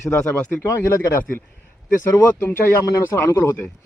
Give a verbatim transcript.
तहसीलदार साहेब असतील किंवा जिल्हाधिकारी असतील, ते सर्व तुमच्या या म्हणण्यानुसार अनुकूल होते.